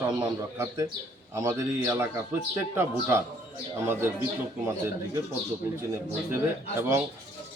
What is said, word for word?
সম্মান রক্ষার্থে আমাদের এই এলাকার প্রত্যেকটা ভোটার আমাদের বিপ্লব কুমার দেবজিকে পদ্ম ফুল চিহ্নে ভোট দেবে এবং